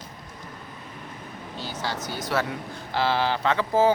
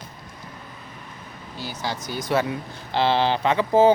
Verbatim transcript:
นี่สาดสีส่วนฝากระโปรง